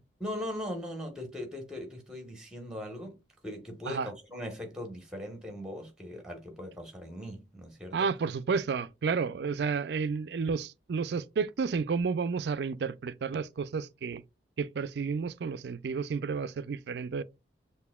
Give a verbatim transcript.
No, no, no, no, no, te, te- te estoy, te estoy diciendo algo que, que puede Ajá. causar un efecto diferente en vos que al que puede causar en mí, ¿no es cierto? Ah, por supuesto, claro. O sea, en, en los, los aspectos en cómo vamos a reinterpretar las cosas que, que percibimos con los sentidos siempre va a ser diferente